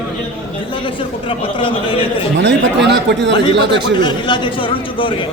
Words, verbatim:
ಜಿಲ್ಲಾಧ್ಯಕ್ಷರು ಕೊಟ್ಟಿರೋ ಪತ್ರ ಮನವಿ ಪತ್ರ ಕೊಟ್ಟಿದ್ದಾರೆ ಜಿಲ್ಲಾಧ್ಯಕ್ಷರು ಜಿಲ್ಲಾಧ್ಯಕ್ಷರು ಅರುಣ್ ಚುಗ್ ಅವರಿಗೆ.